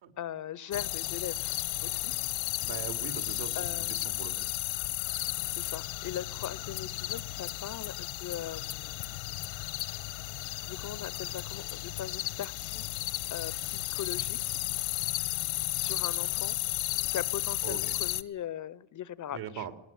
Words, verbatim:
heu, gère des élèves aussi. Bah, oui, parce que ça aussi, c'est une Heu, question pour le coup. c'est ça et le troisième épisode, ça parle de, hem, de comment on appelle ça? Comment de faire une expertise, heu, psychologique sur un enfant qui a potentiellement OK. commis, heu, l'irréparable, si tu veux. Irréparable.